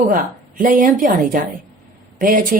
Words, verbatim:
တို့ကလက်ရမ်းပြနေကြတယ်ဘယ်အချိန်